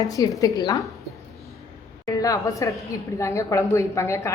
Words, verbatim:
வச்சு எடுத்துக்கலாம். எல்லாம் அவசரத்துக்கு இப்படி தாங்க குழம்பு வைப்பாங்க.